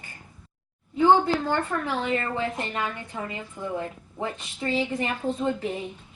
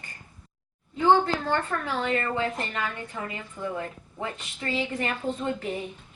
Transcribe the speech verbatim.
You will be more familiar with a non-Newtonian fluid, which three examples would be